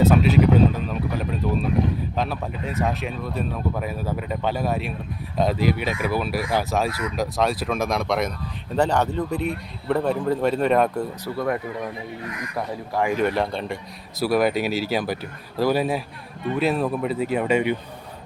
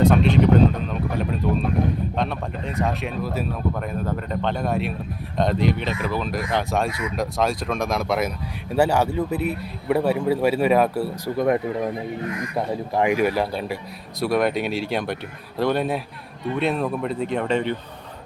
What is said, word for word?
സംരക്ഷിക്കപ്പെടുന്നുണ്ടെന്ന് നമുക്ക് പലപ്പോഴും തോന്നുന്നുണ്ട്. കാരണം പലരുടെയും സാക്ഷി അനുഭവത്തിൽ നിന്ന് നമുക്ക് പറയുന്നത് അവരുടെ പല കാര്യങ്ങളും ദേവിയുടെ കൃപ കൊണ്ട് സാധിച്ചുകൊണ്ട് സാധിച്ചിട്ടുണ്ടെന്നാണ് പറയുന്നത്. എന്തായാലും അതിലുപരി ഇവിടെ വരുമ്പോൾ വരുന്ന ഒരാൾക്ക് സുഖമായിട്ട് ഇവിടെ വന്ന് ഈ കടലും കായലും എല്ലാം കണ്ട് സുഖമായിട്ട് ഇങ്ങനെ ഇരിക്കാൻ പറ്റും. അതുപോലെ തന്നെ ദൂരെ നിന്ന് നോക്കുമ്പോഴത്തേക്ക് അവിടെ ഒരു